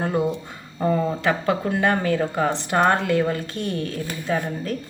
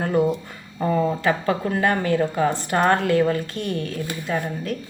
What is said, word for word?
తప్పకుండా మీరు ఒక స్టార్ లెవెల్కి ఎదుగుతారండి.